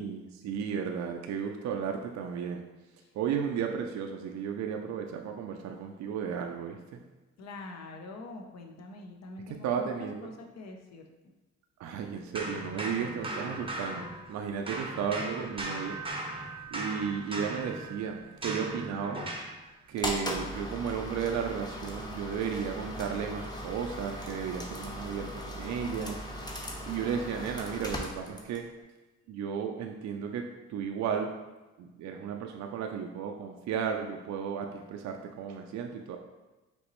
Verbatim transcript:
Sí, verdad, qué gusto hablarte también. Hoy es un día precioso, así que yo quería aprovechar para conversar contigo de algo, ¿viste? Claro, cuéntame, yo Es también que tengo estaba muchas teniendo... cosas que decirte. Ay, en serio, no me digas que me estás asustando. Imagínate que estaba hablando con mi novia y, y ella me decía que ella opinaba que yo como el hombre de la relación, yo debería contarle mis cosas, que debería ser más abierto con ella. Y yo le decía, nena, mira, lo que pasa es que yo entiendo que tú igual eres una persona con la que yo puedo confiar, yo puedo a ti expresarte cómo me siento y todo.